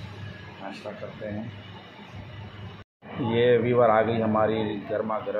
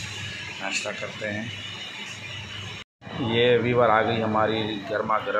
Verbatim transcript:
नाश्ता करते हैं। ये व्यूअर आ गई हमारी गर्मा गर्म